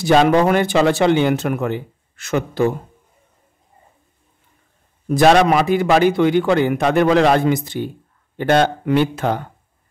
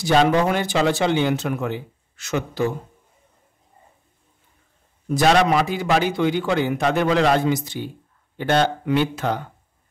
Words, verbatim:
যানবাহনের চলাচল নিয়ন্ত্রণ করে, সত্য। যারা মাটির বাড়ি তৈরি করেন তাদের বলে রাজমিস্ত্রি, এটা মিথ্যা।